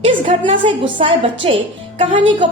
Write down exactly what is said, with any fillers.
इस घटना से गुस्साए बच्चे कहानी को